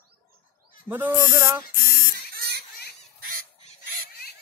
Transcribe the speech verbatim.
Betul gerak.